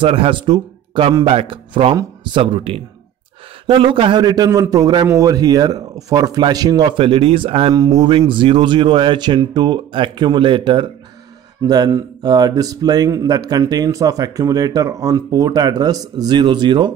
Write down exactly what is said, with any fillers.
has to come back from subroutine. Now look, I have written one program over here for flashing of L E Ds. I am moving zero zero H into accumulator, then uh, displaying that contains of accumulator on port address zero zero